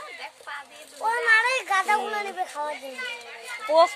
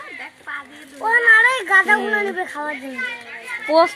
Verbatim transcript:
দেখ পা দিয়ে ও না রে গাদাগুলো নেবে খাওয়ার জন্য পোস্ট